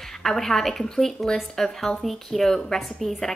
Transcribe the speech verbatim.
I would have a complete list of healthy keto recipes that I